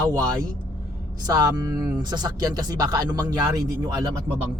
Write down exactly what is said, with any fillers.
away sa um, sasakyan kasi baka anong mangyari hindi nyo alam at mabangga.